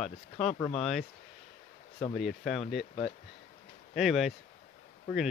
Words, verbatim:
It's compromised. Somebody had found it, but anyways, we're gonna